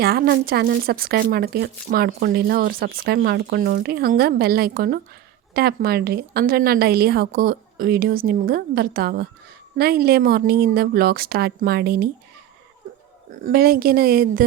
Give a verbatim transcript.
ಯಾರು ನನ್ನ channel subscribe ಮಾಡೋಕ್ಕೆ ಮಾಡ್ಕೊಂಡಿಲ್ಲ ಅವ್ರು ಸಬ್ಸ್ಕ್ರೈಬ್ ಮಾಡ್ಕೊಂಡು ನೋಡಿರಿ. ಹಂಗೆ ಬೆಲ್ ಐಕಾನು ಟ್ಯಾಪ್ ಮಾಡಿರಿ, ಅಂದರೆ ನಾ ಡೈಲಿ ಹಾಕೋ ವೀಡಿಯೋಸ್ ನಿಮ್ಗೆ ಬರ್ತಾವೆ. ನಾ ಇಲ್ಲೇ ಮಾರ್ನಿಂಗಿಂದ ವ್ಲಾಗ್ ಸ್ಟಾರ್ಟ್ ಮಾಡೀನಿ. ಬೆಳಗ್ಗೆನೇ ಎದ್ದು